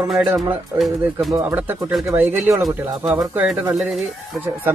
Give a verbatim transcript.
നോർമലായിട്ട് നമ്മൾ ഇത് നിൽക്കുമ്പോൾ അവിടുത്തെ കുട്ടികൾക്ക് വൈകല്യമുള്ള കുട്ടികളാണ്. അപ്പോൾ അവർക്കായിട്ട് നല്ല രീതിയിൽ